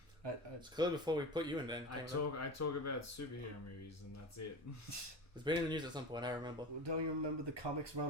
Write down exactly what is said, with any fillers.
I, I, it's clearly before we put you in then. I talk I talk about superhero movies and that's it. It's been in the news at some point, I remember. Well, don't you remember the comics run